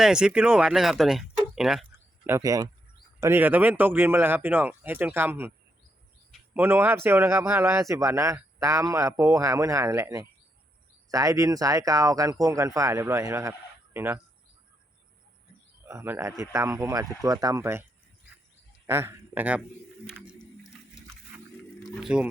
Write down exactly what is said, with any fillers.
ได้สิบกิโลวัตต์เลยครับตัวนี้นี่นะดาวแผงตัวนี้กับตะเวนตกดินมาแล้วครับพี่น้องให้จนคำโมโนฮาร์ปเซลนะครับห้าร้อยห้าสิบวัตต์นะตามโปรหาหมื่นห้านั่นแหละนี่สายดินสายกาวกันโค้งกันฝ้าเรียบร้อยเห็นไหมครับนี่เนาะมันอาจจะต่ำผมอาจจะตัวต่ำไปอ่ะนะครับซูม